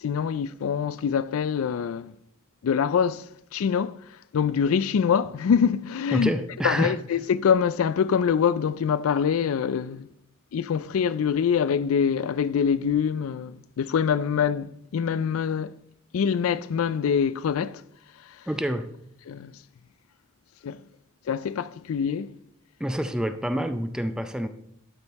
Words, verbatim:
Sinon, ils font ce qu'ils appellent euh, de l'arroz chino, donc du riz chinois. Ok. C'est pareil, c'est c'est comme, c'est un peu comme le wok dont tu m'as parlé. Euh, ils font frire du riz avec des, avec des légumes. euh, Des fois, ils, même, ils, même- ils mettent même des crevettes. Ok, ouais. Euh, C'est c'est- c'est assez particulier. Mais ça, ça doit être pas mal ou t'aimes pas ça non?